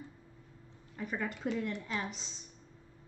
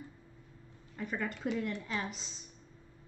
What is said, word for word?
I forgot to put it in S.